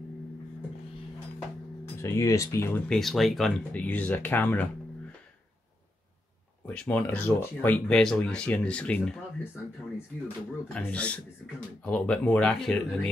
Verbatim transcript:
It's a U S B Olympus light gun that uses a camera which monitors the white bezel you see on the screen, and is a little bit more accurate than the